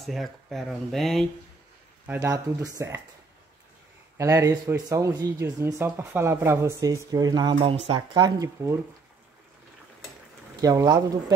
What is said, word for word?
se recuperando bem. Vai dar tudo certo. Galera, esse foi só um videozinho só para falar para vocês que hoje nós vamos almoçar carne de porco, que é ao lado do